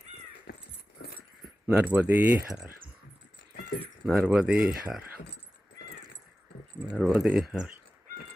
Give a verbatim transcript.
नर्मदे हर, नर्मदे हर, नर्मदे हर।